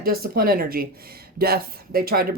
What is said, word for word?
Discipline energy. Death. They tried to